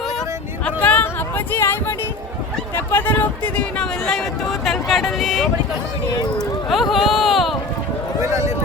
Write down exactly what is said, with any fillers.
ಅಕ್ಕ ಅಪ್ಪಾಜಿ ಆಯ್ ಮಾಡಿ. ತೆಪ್ಪದಲ್ಲಿ ಹೋಗ್ತಿದೀವಿ ನಾವೆಲ್ಲ ಇವತ್ತು ತಲಕಾಡಲ್ಲಿ. ಓಹೋ